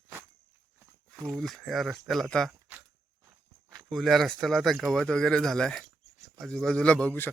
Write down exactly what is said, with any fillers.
पूल या रस्त्याला आता पूल या रस्त्याला आता गवत वगैरे झालाय, आजूबाजूला बघू शकता.